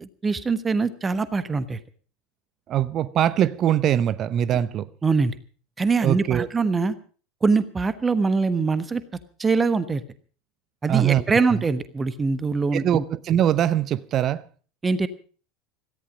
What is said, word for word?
Christians అయినా చాలా పాటలుంటాయండి. అబ్బో! పాటలెక్కువుంటాయన్నమాట మీ దాంట్లో. అవునండి. కానీ అన్ని ఓకే. పాటలున్నా కొన్ని పాటలు మనల్ని మనసుకి టచ్ అయ్యేలాగా ఉంటాయండి. అది ఎక్కడైనా ఆహాహాహా! ఉంటాయండి. ఇప్పుడు హిందువులో ఏదో ఉంటాయి. ఒక చిన్న ఉదాహరణ చెప్తారా? ఏంటి?